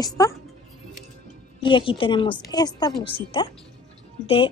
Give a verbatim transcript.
esta. Y aquí tenemos esta blusita de